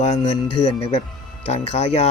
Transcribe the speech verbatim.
ว่าเงินเถื่อนแบบการค้ายา